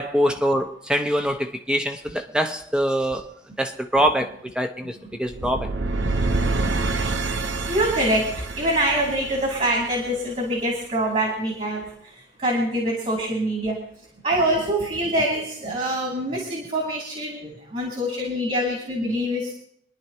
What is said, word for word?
post or send you a notification. So that, that's the that's the drawback, which I think is the biggest drawback. You're correct. Even I agree to the fact that this is the biggest drawback we have currently with social media. I also feel there is uh, misinformation on social media, which we believe is